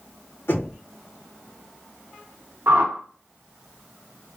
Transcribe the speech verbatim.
(no speech)